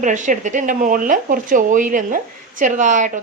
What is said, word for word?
brush എടുത്തിട്ട് എൻ്റെ മുകളിൽ കുറച്ച് ഓയിലൊന്ന് ചെറുതായിട്ടൊന്ന്